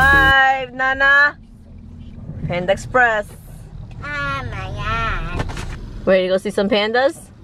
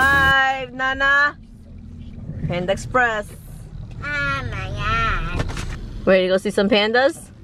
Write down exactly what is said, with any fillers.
Five, Nana. Panda Express. Oh my god. Ready to go see some pandas?